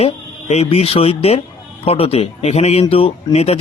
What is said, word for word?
এই বীর শহীদদের ফটোতে। এখানে কিন্তু নেতাজি